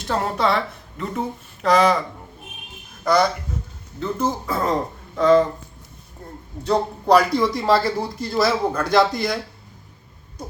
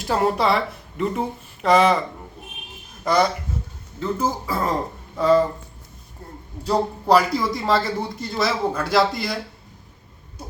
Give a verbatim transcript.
System होता है due to due to जो क्वालिटी होती है माँ के दूध की जो है वो घट जाती है। तो